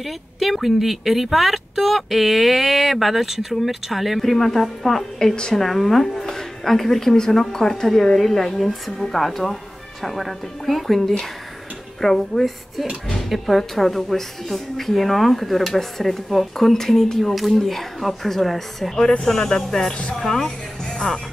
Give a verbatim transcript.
Quindi riparto e vado al centro commerciale. Prima tappa acca e emme, anche perché mi sono accorta di avere il leggings bucato, cioè guardate qui, quindi provo questi e poi ho trovato questo toppino che dovrebbe essere tipo contenitivo, quindi ho preso l'esse. Ora sono da Bershka a